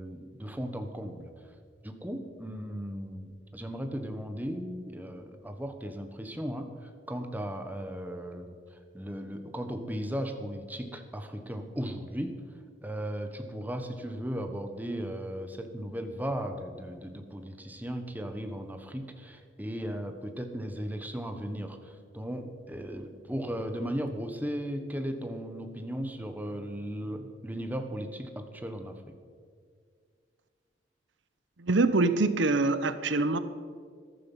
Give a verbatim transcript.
de fond en comble. Du coup, hum, j'aimerais te demander, euh, avoir tes impressions hein, quant à, euh, le, le- quant au paysage politique africain aujourd'hui. Euh, tu pourras, si tu veux, aborder euh, cette nouvelle vague de, de- de politiciens qui arrivent en Afrique et euh, peut-être les élections à venir. Donc, euh, pour, euh, de manière brossée, quelle est ton opinion sur euh, l'univers politique actuel en Afrique? L'univers politique euh, actuellement